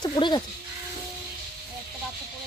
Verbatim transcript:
পড়ে গেছে।